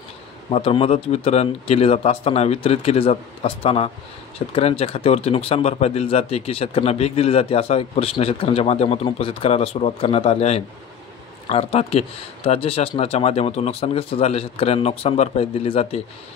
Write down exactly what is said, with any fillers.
मात्र मदत वितरण केले जात असताना वितरित केले जात असताना शेतकऱ्यांच्या खात्यावरती नुकसान भरपाई दिली जाते की शेतकऱ्यांना भीक दिली जाते, असा एक प्रश्न शेतकऱ्यांच्या माध्यमातून उपस्थित करायला सुरुवात करण्यात आली आहे। अर्थात की राज्य शासनाच्या माध्यमातून नुकसानग्रस्त झालेल्या शेतकऱ्यांना नुकसान भरपाई दिली जाते